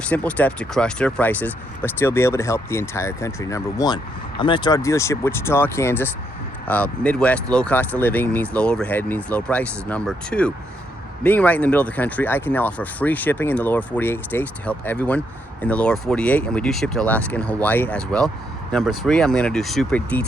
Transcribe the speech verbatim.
Simple steps to crush their prices, but still be able to help the entire country. Number one, I'm going to start a dealership Wichita, Kansas. Uh, Midwest, low cost of living means low overhead, means low prices. Number two, being right in the middle of the country, I can now offer free shipping in the lower forty-eight states to help everyone in the lower forty-eight, and we do ship to Alaska and Hawaii as well. Number three, I'm going to do super detailed